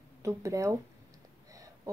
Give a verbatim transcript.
do Brel.